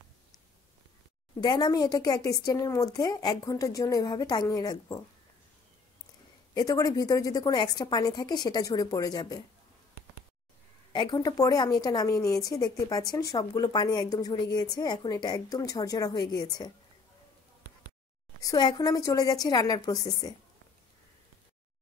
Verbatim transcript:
দেন আমি এটাকে একটা স্ট্যান্ডের মধ্যে এক ঘন্টার জন্য এভাবে টাঙিয়ে রাখবো। এতে করে ভিতরে যদি কোনো এক্সট্রা পানি থাকে সেটা ঝরে পড়ে যাবে। এক ঘন্টা পরে আমি এটা নামিয়ে নিয়েছি। দেখতে পাচ্ছেন সবগুলো পানি একদম ঝরে গিয়েছে। এখন এটা একদম ঝরঝরা হয়ে গিয়েছে। সো এখন আমি চলে যাচ্ছি রান্নার প্রসেসে।